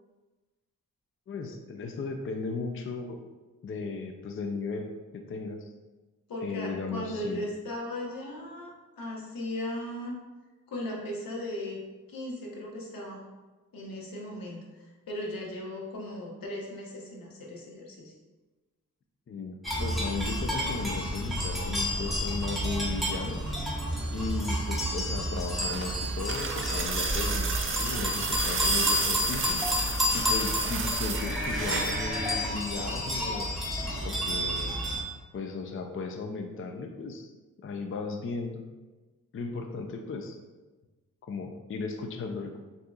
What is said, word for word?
Pues esto depende mucho de, pues, del nivel que tengas. Porque Eh, a- digamos, cuando yo sí. estaba allá, hacía con la pesa de quince creo que estaba en ese momento, pero ya llevo como tres meses sin hacer ese ejercicio. Eh, pues no, yo te recomendación claramente son más livianas y pues, o sea, trabajar más que todo, o sea, no te, sí, no te centras en el ejercicio. Y pues si sientes que ya es muy, muy largo o que, pues, o sea, puedes aumentarle, pues ahí vas viendo. Lo importante, pues, como ir escuchándolo.